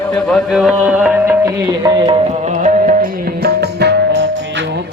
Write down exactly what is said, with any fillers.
भगवान की है आरती।